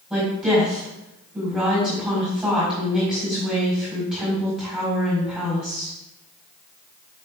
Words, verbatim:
like Death, who rides upon a thought and makes his way through temple, tower, and palace.